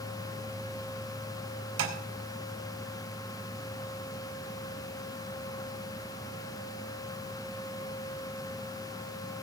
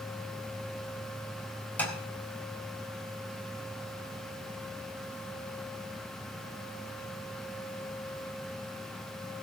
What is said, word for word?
(no speech)